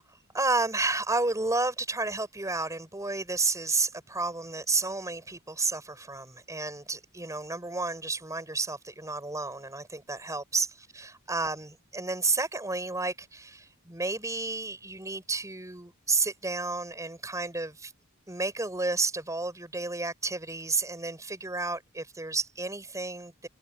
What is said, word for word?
Um, I would love to try to help you out, and boy, this is a problem that so many people suffer from. And, you know, number one, just remind yourself that you're not alone, and I think that helps. Um, and then secondly, like maybe you need to sit down and kind of make a list of all of your daily activities and then figure out if there's anything that